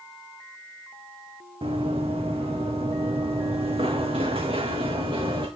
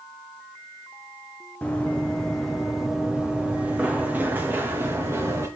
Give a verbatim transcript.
(no speech)